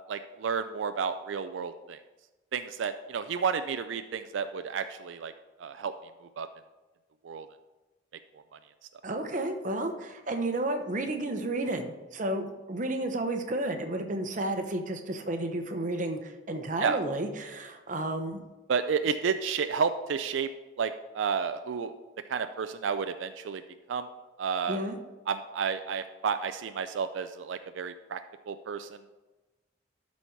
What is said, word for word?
like learn more about real world things. Things that, you know, he wanted me to read things that would actually like uh, help me move up in, in the world and make more money and stuff. Okay, well, and you know what? Reading is reading. So reading is always good. It would have been sad if he just dissuaded you from reading Yeah. entirely. Um, But it, it did sh- help to shape like uh, who the kind of person I would eventually become. Uh, yeah. I'm, I, I fi- I see myself as like a very practical person.